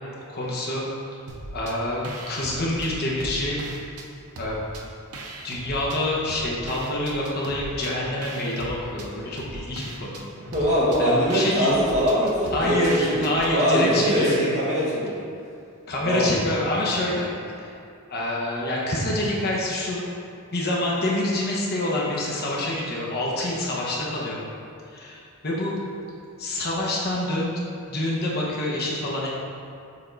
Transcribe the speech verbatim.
konusu, eee, kızgın bir demirci, eee, dünyada şeytanları yakalayıp cehenneme meydan okuyor. Böyle çok ilginç bir konu. Oha! Ben Bir şey değil. tarzı falan mı? Hayır, hayır, Aa, direkt şey, resmi kamera çekiyor. kamera çekiyor ama şöyle, eee, yani kısaca hikâyesi şu: bir zaman demirci mesleği olan birisi savaşa gidiyor. altı yıl savaşta kalıyor ve bu savaştan döndüğünde bakıyor eşi falan